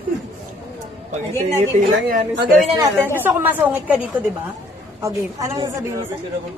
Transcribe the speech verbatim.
Pag-ngiti lang yan. O, gawin na natin. Gusto ko masungit ka dito, di ba? Okay. Anong sasabihin mo sa...